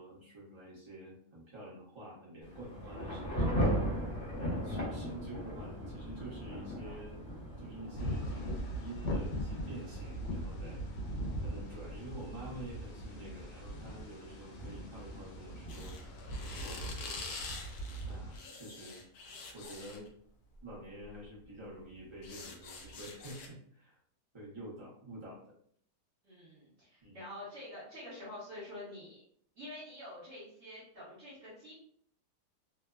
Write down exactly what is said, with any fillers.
说出来一些很漂亮的话，很连贯的话，但是其实这个话其实就是一些就是一些音的一些变形，然后再才能转。因为我妈妈也很信这个，然后她有的时候可以一套一套跟我说，啊，确实，我觉得老年人还是比较容易被这种东西会会诱导误导的。嗯，然后这个这个时候，所以说你，因为你有这些等于这个基